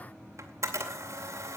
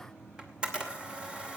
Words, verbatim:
(no speech)